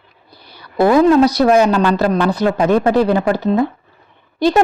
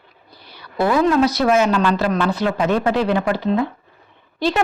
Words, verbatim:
ఓం నమ శివాయ అన్న మంత్రం మనసులో పదే పదే వినపడుతుందా? ఇక